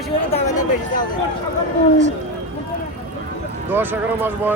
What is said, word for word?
দশ এগারো মাস বয়স।